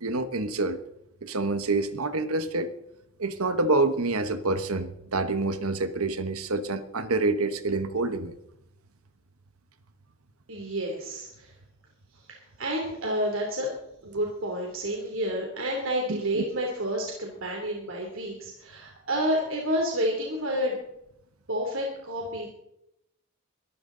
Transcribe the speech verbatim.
you know, insult. If someone says not interested, it's not about me as a person. That emotional separation is such an underrated skill in cold email.